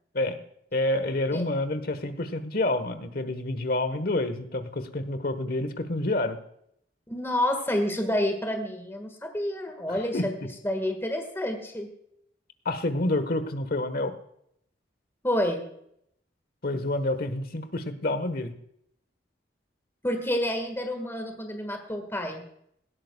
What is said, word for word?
É, é, ele era É. humano, ele tinha cem por cento de alma, então ele dividiu a alma em dois, então ficou cinquenta no corpo dele e cinquenta no diário. Nossa, isso daí pra mim eu não sabia. Olha, isso, é- isso daí é interessante. A segunda Horcrux não foi o anel, Foi, pois o anel tem vinte e cinco por cento da alma dele. porque ele ainda era humano quando ele matou o pai.